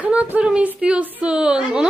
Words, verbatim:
Kanatlarımı istiyorsun. Anne. Ona